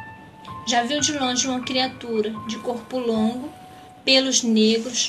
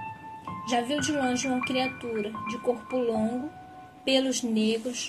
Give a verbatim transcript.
Já viu de longe uma criatura de corpo longo, pelos negros,